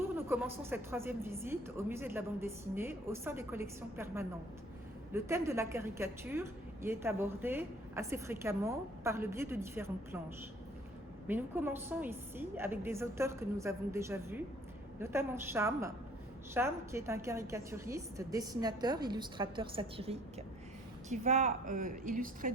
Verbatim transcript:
Nous commençons cette troisième visite au musée de la bande dessinée au sein des collections permanentes. Le thème de la caricature y est abordé assez fréquemment par le biais de différentes planches. Mais nous commençons ici avec des auteurs que nous avons déjà vus, notamment Cham, Cham qui est un caricaturiste, dessinateur, illustrateur satirique, qui va euh, illustrer